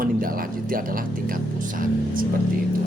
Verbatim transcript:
menindaklanjuti adalah tingkat pusat seperti itu.